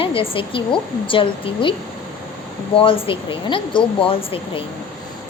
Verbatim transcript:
हैं, जैसे कि वो जलती हुई बॉल्स दिख रही है ना, दो बॉल्स दिख रही हैं।